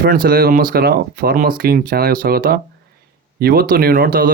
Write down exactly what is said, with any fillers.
Friends ಎಲ್ಲರಿಗೂ ನಮಸ್ಕಾರ. Farmers king ಚಾನಲ್ಗೆ ಸ್ವಾಗತ. ಇವತ್ತು ನೀವು ನೋಡ್ತಾ ಇರೋದು